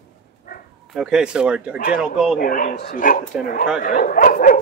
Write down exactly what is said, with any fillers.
Okay, so our, our general goal here is to hit the center of the target, right?